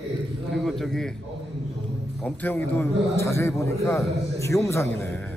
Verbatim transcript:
그리고 저기 엄태웅이도 자세히 보니까 기욤상이네.